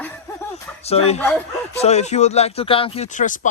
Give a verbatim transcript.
So, so if you would like to come here, trespass.